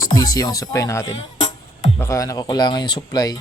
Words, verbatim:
D C yung supply natin. Baka nakukulangan yung supply.